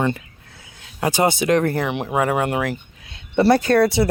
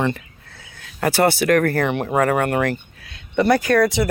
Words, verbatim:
I tossed it over here and went right around the ring. But my carrots are there.